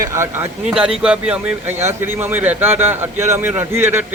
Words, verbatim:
આજની તારીખમાં બી અમે અહીંયા શ્રીમાં અમે રહેતા હતા, અત્યારે અમે નથી રહેતા.